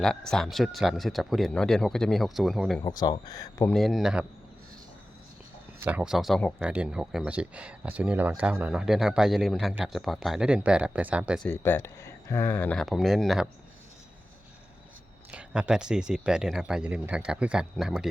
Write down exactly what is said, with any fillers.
และสามชุดสลับเป็นชุดจับคู่เด่นเนาะเดือนหกก็จะมีหกศูนย์ หกหนึ่ง หกสองผมเน้นนะครับนะหกสองสองหกนะเด่นหกเนี่ยมาชิชุดนี้ระวังเก้าหน่อยเนาะเดินทางไปอย่าลืมมันทางกลับจะปลอดภัยและเด่นแปดแปดสาม แปดสี่ แปดห้านะครับผมเน้นนะครับแปดสี่ สี่ แปดเดินทางไปอย่าลืมมันทางกลับเพื่อกันนะบางที